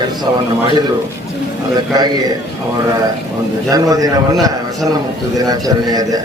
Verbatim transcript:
ಕೆಲಸವನ್ನು ಮಾಡಿದರು. ಅದಕ್ಕಾಗಿ ಅವರ ಒಂದು ಜನ್ಮದಿನವನ್ನು ವ್ಯಸನ ಮುಕ್ತ ದಿನಾಚರಣೆಯ